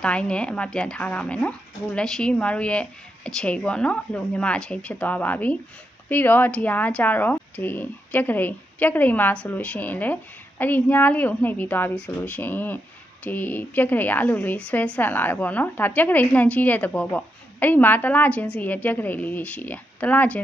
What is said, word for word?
တိုင်းနဲ့အမပြန်ထားရမယ်နော်အခုလက်ရှိမတို့ရဲ့အချိန်ပေါ့နော်အဲ့လိုမြန်မာအချိန်ဖြစ်သွားပါပြီပြီးတော့ဒီအားကြတော့ဒီပြက်ကလေးပြက်ကလေးမှာဆိုလို့ရှိရင်လေအဲ့ဒီမြားလေးကိုနှိပ်ပြီးသွားပြီဆိုလို့ရှိရင်ဒီပြက်ကလေးကအဲ့လိုလေးဆွဲဆက်လာတယ်ပေါ့နော်ဒါပြက်ကလေးလှန်ကြီးတဲ့သဘောပေါ့အဲ့ဒီမှာတလချင်းစီရဲ့ပြက်ကလေးလေးတွေရှိတယ်တလချင်း